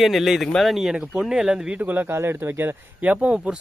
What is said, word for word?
நெல்லை இதுக்கு மேலே நீ எனக்கு பொண்ணு எல்லாம் இந்த வீட்டுக்குள்ளே காலை எடுத்து வைக்காத. எப்போ உன் புருஷன்